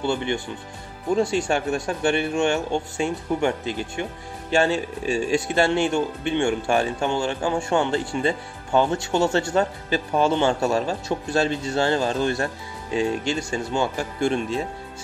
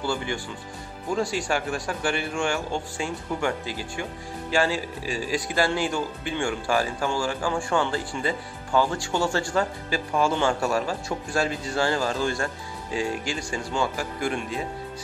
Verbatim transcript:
bulabiliyorsunuz. Burası ise arkadaşlar Gallery Royal of Saint Hubert diye geçiyor. Yani e, eskiden neydi o bilmiyorum tarihini tam olarak ama şu anda içinde pahalı çikolatacılar ve pahalı markalar var. Çok güzel bir dizaynı vardı, o yüzden e, gelirseniz muhakkak görün diye